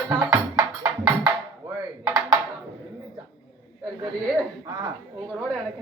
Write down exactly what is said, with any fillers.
சரி சரி உங்களோட எனக்கு